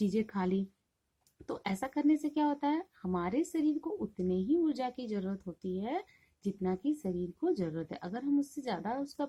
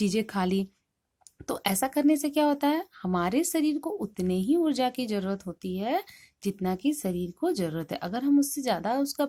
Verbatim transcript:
चीज़ें खा ली। तो ऐसा करने से क्या होता है, हमारे शरीर को उतने ही ऊर्जा की ज़रूरत होती है जितना कि शरीर को ज़रूरत है। अगर हम उससे ज़्यादा उसका